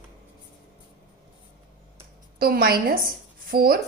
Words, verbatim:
तो minus four